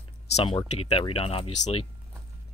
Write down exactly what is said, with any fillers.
some work to get that redone, obviously.